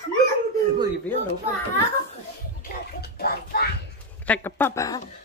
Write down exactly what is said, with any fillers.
Will you be open? Papa. Papa.